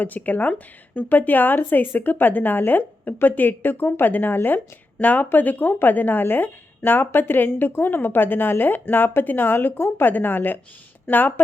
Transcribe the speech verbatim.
வச்சுக்கலாம். முப்பத்தி ஆறு சைஸுக்கு பதினாலு, முப்பத்தி எட்டுக்கும் பதினாலு, நாற்பதுக்கும் பதினாலு, நாற்பத்தி ரெண்டுக்கும் நம்ம பதினாலு, நாற்பத்தி நாலுக்கும் பதினாலு, நாற்பத்தி